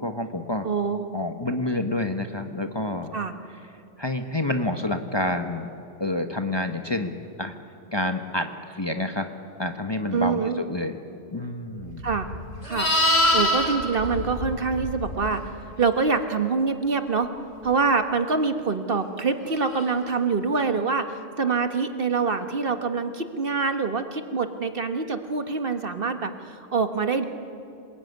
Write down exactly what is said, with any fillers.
ก็ของผมก็อืมออกมืดๆด้วยนะครับแล้วก็ค่ะให้ให้มันเหมาะสำหรับการเอ่อทำงานอย่างเช่นอะการอัดเสียงอะครับอ่าทำให้มันเบาอือฮึที่สุดเลยอืมค่ะค่ะโอ้ก็จริงๆแล้วมันก็ค่อนข้างที่จะแบบว่าเราก็อยากทำห้องเงียบๆเนาะเพราะว่ามันก็มีผลต่อคลิปที่เรากำลังทำอยู่ด้วยหรือว่าสมาธิในระหว่างที่เรากำลังคิดงานหรือว่าคิดบทในการที่จะพูดให้มันสามารถแบบออกมาได้